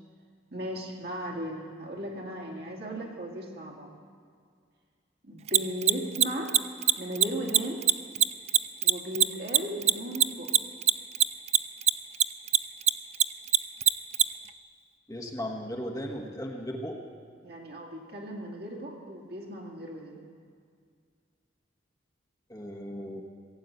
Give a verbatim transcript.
ماشي، ما علينا. هقول لك انا يعني عايزه اقول لك فوازير صعبه. بيسمع من غير ودان وبيتقال بدون بق. بيسمع من غير ودان وبيتقال من غير بق. يعني او بيتكلم من غير بق وبيسمع من غير ودان. آه،